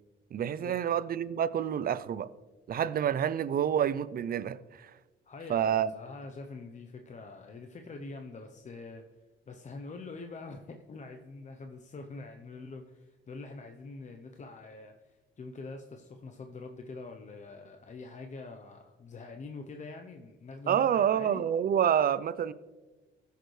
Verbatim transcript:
بحيث ان احنا نقضي اليوم بقى كله لاخره بقى لحد ما نهنج وهو يموت مننا. ف هي بصراحة أنا شايف إن دي فكرة، هي دي الفكرة دي جامدة، بس بس هنقول له إيه بقى؟ إحنا عايزين ناخد السخنة، يعني نقول له نقول له إحنا عايزين نطلع يوم كده يا اسطى السخنة صد رد كده، ولا أي حاجة، زهقانين وكده يعني، ناخده اه نطلع اه عادي. هو عامة